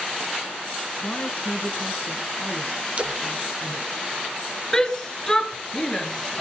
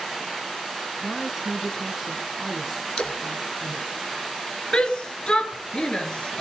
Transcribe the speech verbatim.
Why can you get past the audio? Peanut.